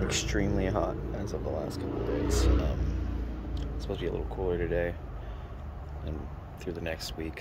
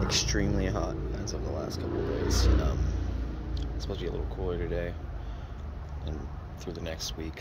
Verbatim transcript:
Extremely hot as of the last couple of days. Um, it's supposed to be a little cooler today and through the next week.